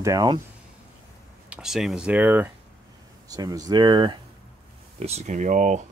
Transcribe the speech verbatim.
down. Same as there, same as there. This is going to be all